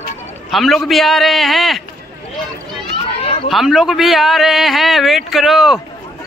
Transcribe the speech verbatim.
हम लोग भी आ रहे हैं, हम लोग भी आ रहे हैं, वेट करो।